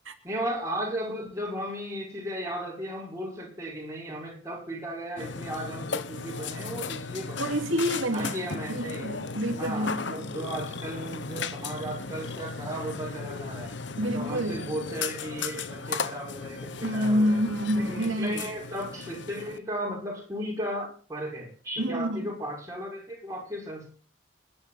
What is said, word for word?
नहीं और आज अब जब हमें ये चीज़ें याद आती हैं, हम बोल सकते हैं कि नहीं हमें तब पीटा गया इसलिए आज हम जो कुछ भी बने हैं वो इसलिए वो बने हैं। इसीलिए ना बने। कि हम ऐसे ही हैं। बिल्कुल, हाँ, बिल्कुल। मतलब जो आजकल जो समाज आजकल क्या खराब होता चला जा रहा है। तो हम बिल्कुल। सिर्फ बोलते हैं कि ये बच्चे खराब हो रहे हैं, बच्चे हुँ, खराब हो रहे हैं। हुँ, लेकिन हुँ। नहीं। इसमें सब सिस्टम का मतलब स्कूल का फ़र्क है। क्योंकि आपकी हुँ। जो पाठशाला रहती है वो आपके संस